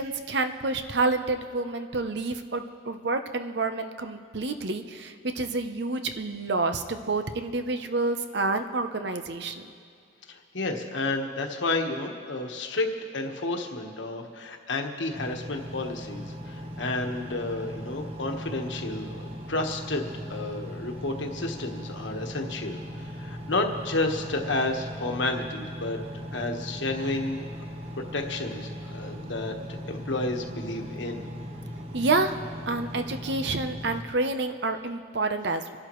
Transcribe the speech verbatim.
can push talented women to leave a work environment completely, which is a huge loss to both individuals and organization. Yes, and that's why, you know, uh, strict enforcement of anti-harassment policies and, uh, you know, confidential, trusted uh, reporting systems are essential, not just as formalities, but as genuine protections uh, that employees believe in. Yeah, and education and training are important as well.